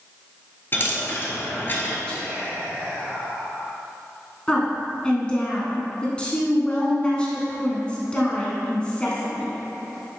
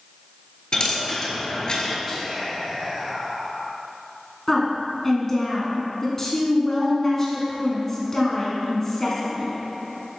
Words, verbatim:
Up and down the two well-matched opponents died incessantly.